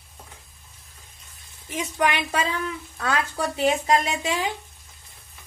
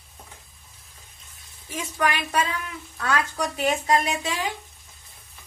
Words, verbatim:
इस पॉइंट पर हम आंच को तेज कर लेते हैं।